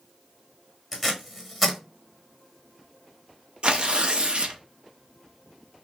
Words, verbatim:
(no speech)